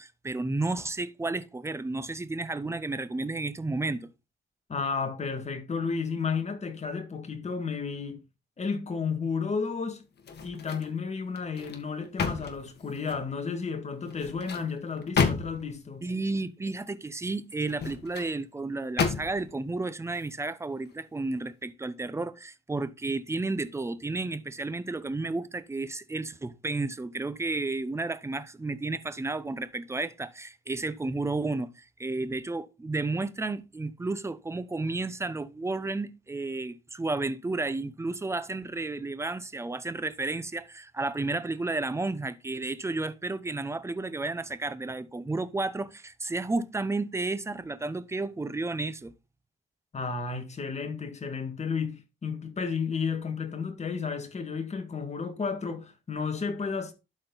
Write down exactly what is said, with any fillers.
pero no sé cuál escoger. No sé si tienes alguna que me recomiendes en estos momentos. Ah, perfecto, Luis. Imagínate que hace poquito me vi El Conjuro dos y también me vi una de No le temas a la oscuridad. No sé si de pronto te suenan, ¿ya te las has visto? ¿No te las has visto? Y fíjate que sí, eh, la película de la, la saga del Conjuro es una de mis sagas favoritas con respecto al terror, porque tienen de todo, tienen especialmente lo que a mí me gusta, que es el suspenso. Creo que una de las que más me tiene fascinado con respecto a esta es El Conjuro uno. Eh, de hecho, demuestran incluso cómo comienzan los Warren eh, su aventura, e incluso hacen relevancia o hacen referencia a la primera película de La Monja, que de hecho yo espero que en la nueva película que vayan a sacar de la del Conjuro cuatro sea justamente esa, relatando qué ocurrió en eso. Ah, excelente, excelente, Luis. Y, pues, y, y completándote ahí, sabes que yo vi que El Conjuro cuatro, no sé pues